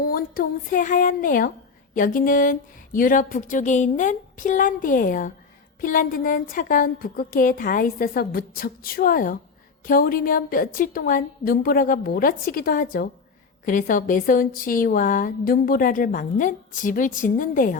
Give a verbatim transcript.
온통 새하얗네요. 여기는 유럽 북쪽에 있는 핀란드예요. 핀란드는 차가운 북극해에 닿아 있어서 무척 추워요. 겨울이면 며칠 동안 눈보라가 몰아치기도 하죠. 그래서 매서운 추위와 눈보라를 막는 집을 짓는데요.